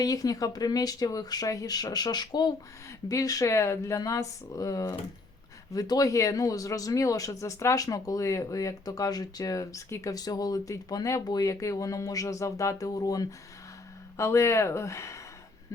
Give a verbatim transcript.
Їхніх опрометчивих шажків більше для нас в ітогі, ну, зрозуміло, що це страшно, коли, як то кажуть, скільки всього летить по небу, і який воно може завдати урон. Але